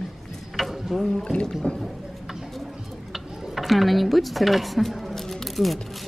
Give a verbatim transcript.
Ой, кликнула. Она не будет стираться? Нет.